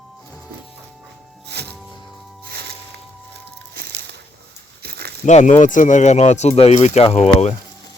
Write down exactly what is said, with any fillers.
Да, ну оце, мабуть, отсюда і витягували.